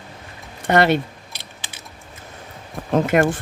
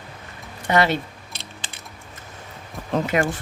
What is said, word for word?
Ça arrive. Au cas où.